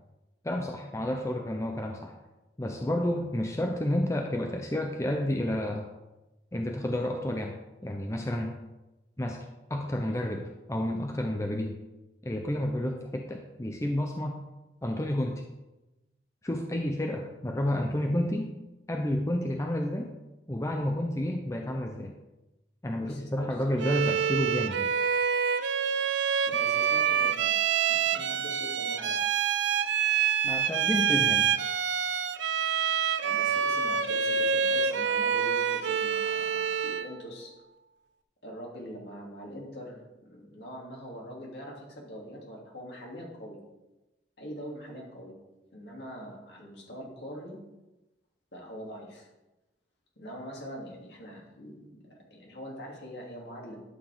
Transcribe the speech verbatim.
كلام صح، ما اقدرش اقول لك ان هو كلام صح، بس برضه مش شرط ان انت يبقى تأثيرك يؤدي الى ان انت تاخد دوري ابطال يعني. يعني مثلا مثلا اكتر مدرب او من اكتر المدربين اللي كل ما بيروح في حته بيسيب بصمه، انطونيو كونتي. شوف اي فرقه دربها انطونيو كونتي، قبل كونتي كانت عامله ازاي، وبعد ما كونتي جه بقت عامله ازاي. انا بشوف بص بصراحه بص الراجل ده تأثيره جامد يعني. الاستثناء توتنهام، محدش يكسب معاه. عشان دي بتفهم. لا بس كسب مع تشيلسي، كسب هيكسب مع نابولي، كسب مع يوفنتوس. الراجل مع مع الانتر نوعا ما هو الراجل بيعرف يكسب دوريات، هو هو محليا قوي، اي دوري محليا قوي، انما على المستوى القاري لا هو ضعيف. انما مثلا يعني احنا، يعني هو انت عارف هي هي معادلة.